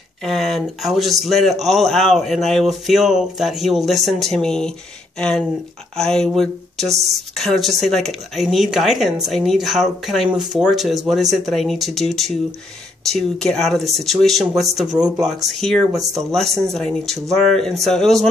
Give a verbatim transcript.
and I would just let it all out, and I would feel that he will listen to me, and I would just kind of just say, like, I need guidance. I need, how can I move forward to this? What is it that I need to do to to get out of the situation? What's the roadblocks here? What's the lessons that I need to learn? And so it was one